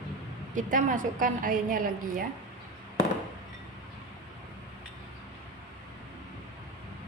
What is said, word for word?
Kita masukkan airnya lagi ya.